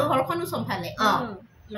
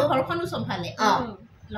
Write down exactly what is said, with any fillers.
ঘৰখনো চম্ভালে